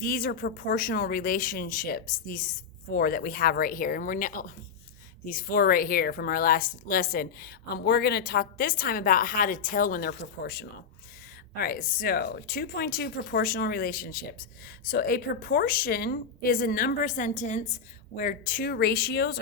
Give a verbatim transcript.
these are proportional relationships, these four that we have right here. And we're now, these four right here from our last lesson. Um, we're going to talk this time about how to tell when they're proportional. All right, so two point two proportional relationships. So a proportion is a number sentence where two ratios